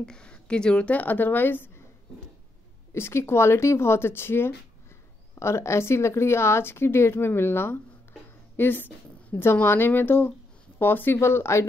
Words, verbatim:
की ज़रूरत है, अदरवाइज़ इसकी क्वालिटी बहुत अच्छी है। और ऐसी लकड़ी आज की डेट में मिलना इस ज़माने में तो पॉसिबल आई